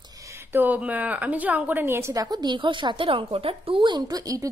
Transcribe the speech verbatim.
তো আমি যে অঙ্কটা নিয়েছি দেখো, দীর্ঘ সাতের অঙ্কটা টু ইন্টু ই টু